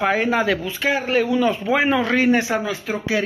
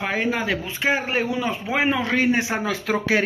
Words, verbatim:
faena de buscarle unos buenos rines a nuestro querido